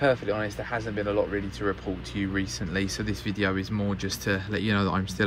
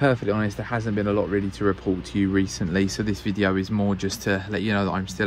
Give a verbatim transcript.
Perfectly honest, there hasn't been a lot really to report to you recently, so this video is more just to let you know that I'm still